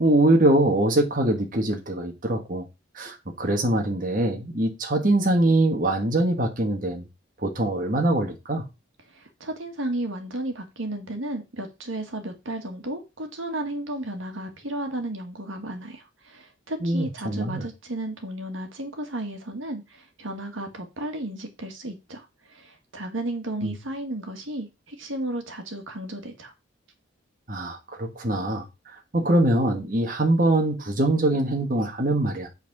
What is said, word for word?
어 오히려 어색하게 느껴질 때가 있더라고. 어 그래서 말인데 이 첫인상이 완전히 바뀌는 데는 보통 얼마나 걸릴까? 첫인상이 완전히 바뀌는 데는 몇 주에서 몇 달 정도 꾸준한 행동 변화가 필요하다는 연구가 많아요. 특히 음 자주 정말? 마주치는 동료나 친구 사이에서는 변화가 더 빨리 인식될 수 있죠. 작은 행동이 음. 쌓이는 것이 핵심으로 자주 강조되죠. 아 그렇구나. 어 그러면 이 한 번 부정적인 행동을 하면 말이야.